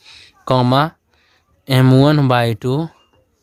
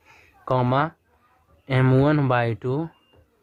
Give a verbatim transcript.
comma m one by two